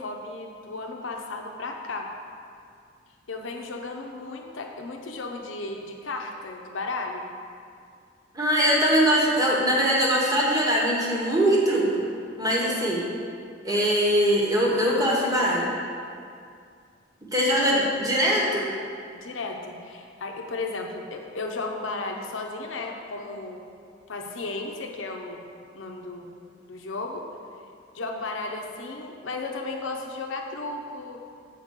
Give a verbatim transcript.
hobby do ano passado pra cá. Eu venho jogando muita, muito jogo de, de carta, de baralho. Ah, eu também gosto, eu, na verdade eu gosto só de jogar vinte e um e truco, mas assim, é, eu, eu gosto de baralho. Você joga direto? Direto. Aí, por exemplo, eu jogo baralho sozinha, né, como Paciência, que é o nome do, do jogo. Jogo baralho assim, mas eu também gosto de jogar truco.